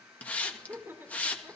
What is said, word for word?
(no speech)